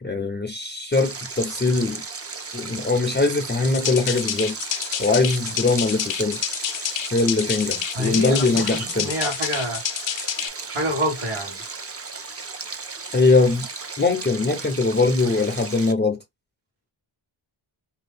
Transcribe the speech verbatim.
يعني مش شرط التفصيل، هو مش عايز يفهمنا كل حاجة بالظبط، هو عايز الدراما اللي في الفيلم هي اللي تنجح، يعني وده دي اللي انا بينجح بشوف ان الفيلم. هي حاجه حاجه غلطه يعني. هي ممكن ممكن تبقى برضه إلى حد ما غلط.